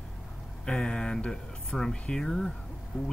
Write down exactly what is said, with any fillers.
And from here